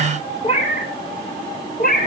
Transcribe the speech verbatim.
(no speech)